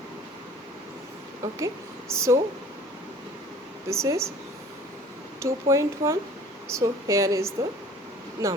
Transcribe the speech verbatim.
Okay, so this is two point one. So here is the